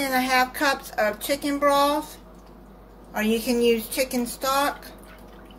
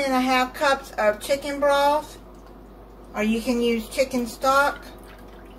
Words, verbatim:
and a half cups of chicken broth, or you can use chicken stock.